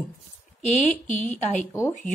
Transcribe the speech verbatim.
A E I O U.